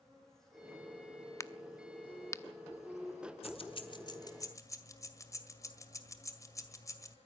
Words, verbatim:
(no speech)